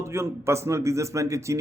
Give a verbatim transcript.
জন personal বিজনেসম্যানকে চিনি